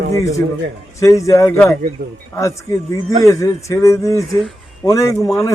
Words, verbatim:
দিয়েছিল সেই জায়গায় আজকে দিদি এসে ছেড়ে দিয়েছে। অনেক মানুষ